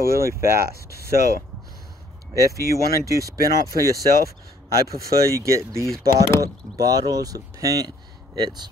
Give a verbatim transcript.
really fast. So if you want to do spin art for yourself, I prefer you get these bottle bottles of paint. It's